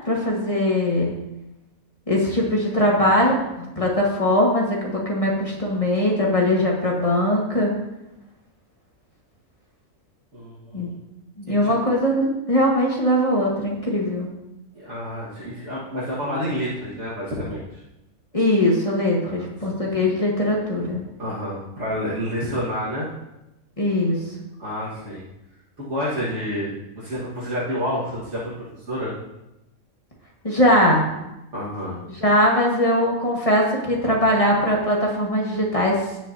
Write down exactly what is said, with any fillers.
para fazer esse tipo de trabalho, plataformas, acabou que eu me acostumei, trabalhei já para banca. Hum, e uma coisa realmente leva a outra, é incrível. Ah, mas é formada em letras, né, basicamente? Isso, letras, português e literatura. Aham, para lecionar, né? Isso. Ah, sim. Tu gosta de... Você já, você já deu aula? Você já foi professora? Já, Aham. já, mas eu confesso que trabalhar para plataformas digitais